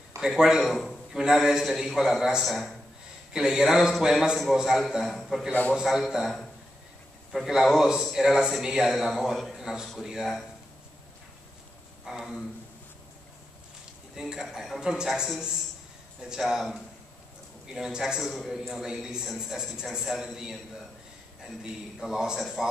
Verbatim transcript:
Recuerdo que una vez le dijo a la raza que leyeran los poemas en voz alta, porque la voz alta, porque la voz era la semilla del amor en la oscuridad. Um, you think I, I'm from Texas, which um, you know in Texas, you know lately since S B ten seventy and the and the, the laws that follow.